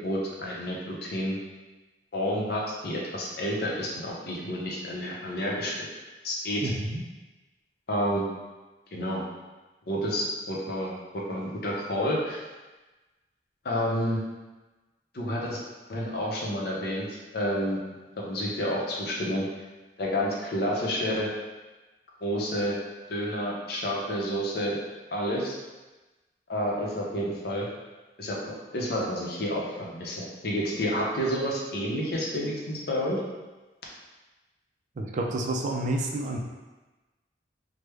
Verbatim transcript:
Brot eine Glutenform hat, die etwas älter ist und auf die ich wohl nicht aller allergisch bin. Es geht. Mhm. Ähm, genau. Brot ist Brot war, Brot war ein guter Call. Ähm, du hattest vorhin auch schon mal erwähnt, ähm, da muss ich dir auch zustimmen, der ganz klassische große Döner, scharfe Soße, alles äh, ist auf jeden Fall, ist, ja, ist was, was ich hier auch vermisse. Wie geht's dir? Habt ihr sowas Ähnliches wenigstens bei euch? Also ich glaube, das, was so am nächsten an